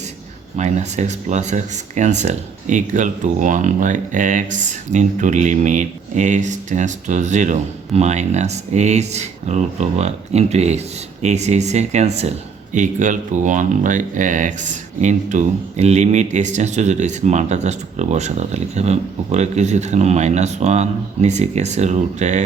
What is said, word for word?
minus x plus x cancel equal to one by x into limit h tends to zero minus h root over into h h h cancel equal to one by x into limit h tends to zero এর মানটা just উপরে বসা দাও তাহলে কি হবে উপরে কিছু থাকে না minus one নিচে কি আছে root x